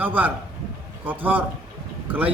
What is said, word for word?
abar kotor